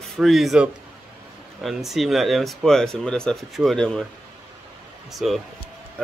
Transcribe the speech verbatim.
freeze up and seem like them spoil, so I just have to throw them away. So